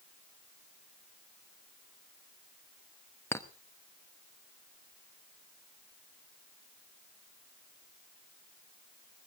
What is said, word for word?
(no speech)